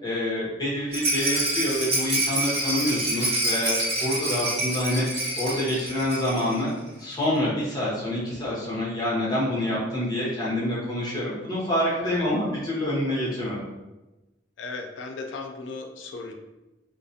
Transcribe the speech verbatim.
Eee, belirli belirtiyor ve bu insanları tanımıyorsunuz ve burada da aslında, hani, orada geçirilen zamanı sonra bir saat sonra, iki saat sonra "Ya, neden bunu yaptım?" diye kendimle konuşuyorum. Bunun farkındayım ama bir türlü önüne geçemedim. Evet, ben de tam bunu soracaktım.